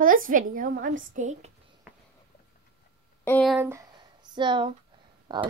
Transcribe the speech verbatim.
for this video, my mistake. And so, uh,